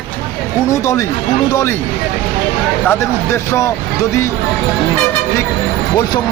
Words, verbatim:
কোনো দলই কোনো দলই তাদের উদ্দেশ্য যদি ঠিক বৈষম্য